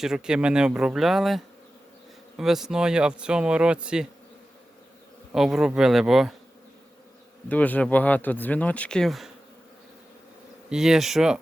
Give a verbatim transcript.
Ці роки ми не обробляли весною, а в цьому році обробили, бо дуже багато дзвіночків є, що